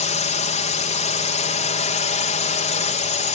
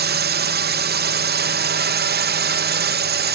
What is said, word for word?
(no speech)